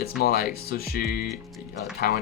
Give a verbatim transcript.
It's more like sushi, uh, Taiwan